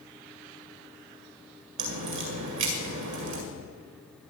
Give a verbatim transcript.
(no speech)